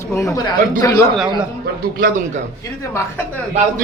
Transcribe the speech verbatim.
पण दुखला तुमका